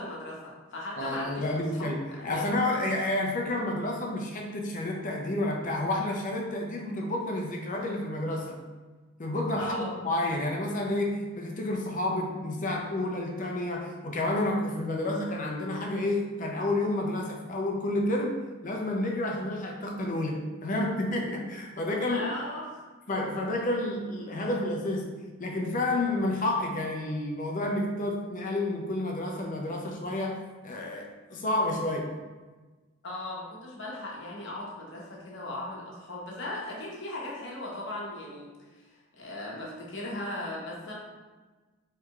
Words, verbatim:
المدرسة، فحتى اه بعد كده بجد متخيل، أصحاب اصل يعني. انا هي هي الفكره المدرسه مش حته شهادات تقدير ولا بتاع، هو احنا شهادات تقدير بتربطنا بالذكريات اللي في المدرسه، تربطنا بحدث اه معين، يعني مثلا ايه بتفتكر صحابك من ساعه اولى لثانيه. وكمان انا كنت في المدرسه كان عندنا حاجه ايه، كان اول يوم مدرسه في اول كل ترم لازم نجري عشان نلحق التخته الاولى، فاهم؟ فده كان اه ف- فده كان الهدف الاساسي. لكن فعلا من حقك يعني الموضوع انك تقعد تنقل من كل مدرسه لمدرسه شويه آه، صعب شويه. اه ما كنتش بلحق يعني اقعد في مدرسة كده واعمل اصحاب، بس انا اكيد في حاجات حلوة طبعا يعني، آه، بفتكرها بس.